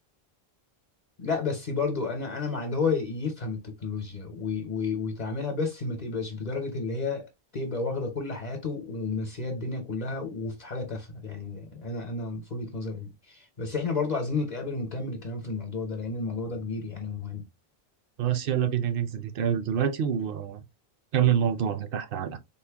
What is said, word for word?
لأ، بس برضه أنا أنا مع اللي هو يفهم التكنولوجيا و و وتعملها، بس ما تبقاش بدرجة اللي هي تبقى واخدة كل حياته ومنسياه الدنيا كلّها وفي حاجة تافهة، يعني أنا أنا في وجهة نظري دي. بس إحنا برضه عايزين نتقابل ونكمّل الكلام في الموضوع ده، لإن الموضوع ده كبير يعني ومهم. خلاص يلا بينا ننزل نتقابل دلوقتي ونكمل موضوعنا تحت على القهوة.